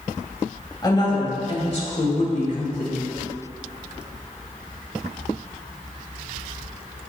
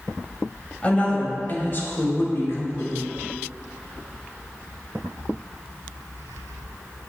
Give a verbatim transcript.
Another, and its crew would be complete.